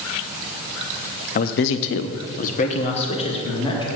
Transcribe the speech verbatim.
I was busy too. I was breaking off switches from the net.